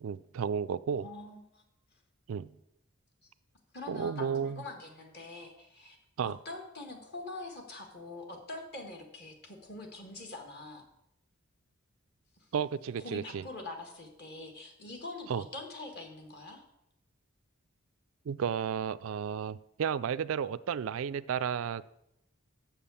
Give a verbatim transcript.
응, 당온 거고, 어, 응. 그러면 어, 나 뭐, 궁금한 게 있는데, 아, 어떨 때는 코너에서 차고, 어떨 때는 이렇게 도- 공을 던지잖아. 어, 그치, 그치, 공이 그치. 밖으로 나갔을 때, 이거는 뭐 어, 어떤 차이가 있는 거야? 그러니까, 어, 그냥 말 그대로 어떤 라인에 따라